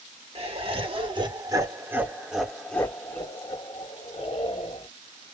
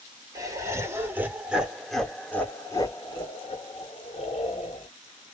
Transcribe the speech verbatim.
(no speech)